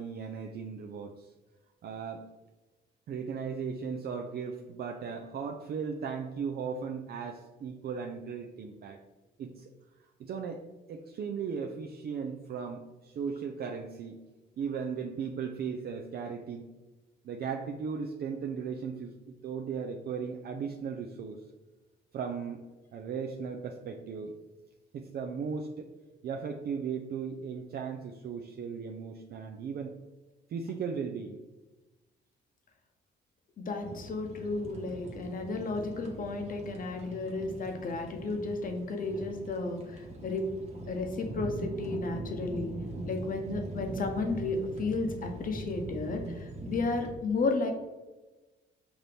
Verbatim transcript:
energy in rewards. Uh, Recognitions or gift, but a heartfelt thank you often has equal and great impact. It's it's on a extremely efficient from social currency, even when people face a scarcity. The gratitude strengthens relationships without they are requiring additional resource from a rational perspective. It's the most effective way to enhance social, emotional, and even physical well-being. That's so true. Like another logical point I can add here is that gratitude just encourages the re- reciprocity naturally. Like when the, when someone re- feels appreciated, they are more like